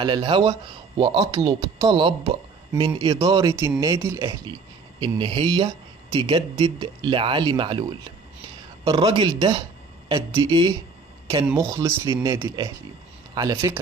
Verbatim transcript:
على الهوا وأطلب طلب من إدارة النادي الأهلي إن هي تجدد لعلي معلول. الراجل ده قد إيه كان مخلص للنادي الأهلي على فكرة.